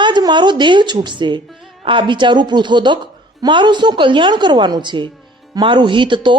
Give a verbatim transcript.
આજ મારો દેહ છૂટશે. આ બિચારું પૃથોદક મારું શું કલ્યાણ કરવાનું છે? મારું હિત તો